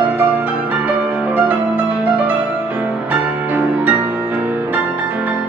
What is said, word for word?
(no speech)